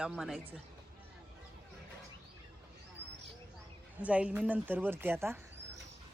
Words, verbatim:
म्हणायचं. जाईल मी नंतर वरती आता.